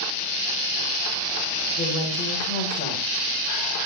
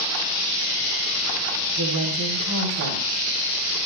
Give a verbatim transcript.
Awaiting contract.